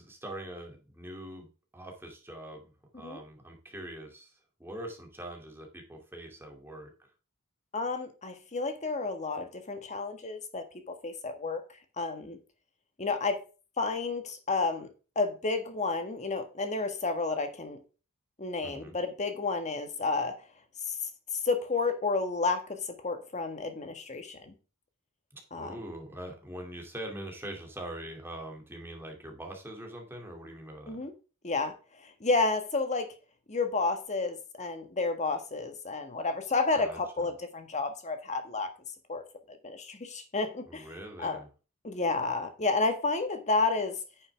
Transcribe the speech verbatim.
starting a new office job, Mhm. um, I'm curious, what are some challenges that people face at work? Um, I feel like there are a lot of different challenges that people face at work. Um, you know, I find um, a big one, you know, and there are several that I can name, but Mhm. a big one is uh, s- support or lack of support from administration. Um, Ooh, uh, when you say administration, sorry, um, do you mean like your bosses or something, or what do you mean by that? mhm. Yeah. Yeah. So, like, your bosses and their bosses and whatever. So, I've had a couple Gotcha. of different jobs where I've had lack of support from the administration. um, Really? yeah. Yeah. And I find that that is